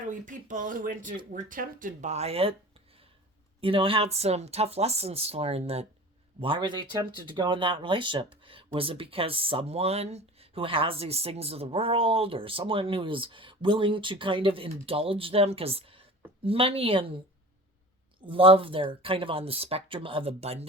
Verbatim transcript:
people who inter- were tempted by it, you know, had some tough lessons to learn. That why were they tempted to go in that relationship? Was it because someone who has these things of the world, or someone who is willing to kind of indulge them? Because money and love, they're kind of on the spectrum of abundance.